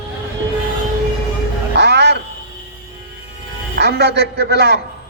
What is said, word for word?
আর আমরা দেখতে পেলাম